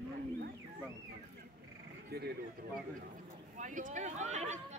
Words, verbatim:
Vâng, vâng. Chia đều đồ từ